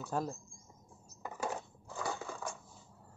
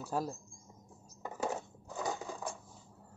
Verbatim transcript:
Sale.